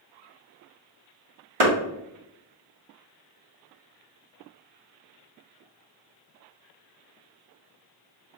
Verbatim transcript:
(no speech)